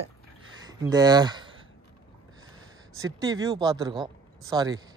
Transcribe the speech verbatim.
இந்த city view பார்த்துருக்கோம். Sorry